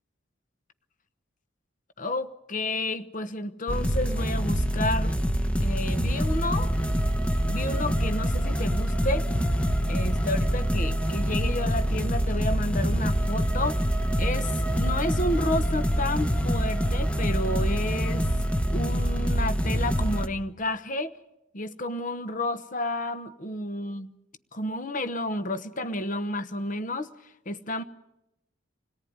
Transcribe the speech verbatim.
Ok, pues entonces voy a buscar. Eh, vi uno, vi uno que no sé si te guste. Este, ahorita que, que llegue yo a la tienda te voy a mandar una foto. Es, no es un rosa tan fuerte, pero es una tela como de encaje y es como un rosa, mm, como un melón, rosita melón más o menos. Está